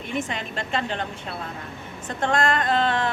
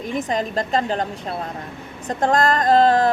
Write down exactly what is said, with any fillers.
Ini saya libatkan dalam musyawarah. Setelah uh,